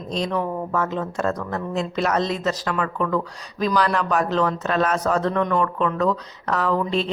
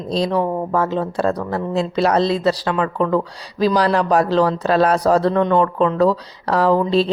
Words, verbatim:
ಏನೋ ಬಾಗಿಲು ಅಂತಾರೆ, ಅದು ನನಗೆ ನೆನಪಿಲ್ಲ. ಅಲ್ಲಿ ದರ್ಶನ ಮಾಡಿಕೊಂಡು ವಿಮಾನ ಬಾಗಿಲು ಅಂತಾರಲ್ಲ, ಸೊ ಅದನ್ನು ನೋಡಿಕೊಂಡು ಉಂಡಿಗೆ